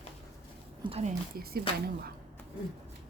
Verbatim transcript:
มันคะแนนสี่สิบใบหนึ่งบ่